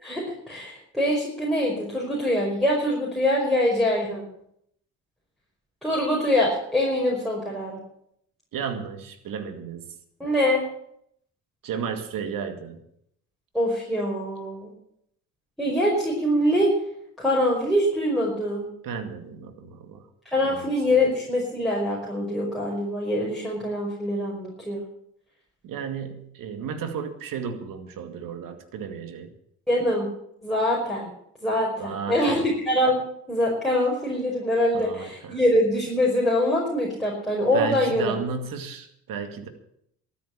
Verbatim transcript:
B şıkkı neydi? Turgut Uyar. Ya Turgut Uyar ya Ece Ayhan. Turgut Uyar. Eminim son kararım. Yanlış. Bilemediniz. Ne? Cemal Süreyya'ydı. Of ya. Ya yer çekimli karanfil hiç duymadım. Ben de duymadım ama. Karanfilin yere düşmesiyle alakalı diyor galiba. Yere düşen karanfilleri anlatıyor. Yani e, metaforik bir şey de kullanmış olabilir orada, artık bilemeyeceğim. Canım zaten zaten. Zaten. Herhalde karan, karanfillerin herhalde Zaten. yere düşmesini anlatmıyor kitapta. Hani oradan Belki de yola. anlatır. Belki de